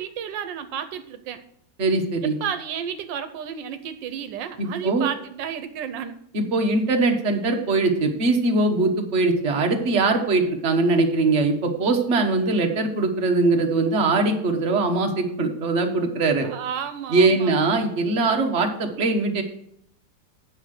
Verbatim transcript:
டீட்டெயிலா அத நான் பார்த்துட்டு இருக்கேன். சரி, சரி. எப்ப அது என் வீட்டுக்கு வரப்போகுதுன்னு எனக்கே தெரியல. இப்போ அதையும் பார்த்துட்டு தான் இருக்கிறேன் நானு. இப்போ இன்டர்நெட் சென்டர் போயிடுச்சு. பிசிஓ பூத் போயிடுச்சு. அடுத்து யார் போயிட்டு இருக்காங்கன்னு நினைக்கிறீங்க? இப்போ போஸ்ட்மேன் வந்து லெட்டர் குடுக்குறதுங்கிறது வந்து ஆடிக்கு ஒரு தடவ, அமாவாசைக்கு ஒரு தடவ தான் குடுக்குறாரு. ஆமா, ஆமா. ஏன்னா எல்லாரும் WhatsAppல இன்விடேஷன்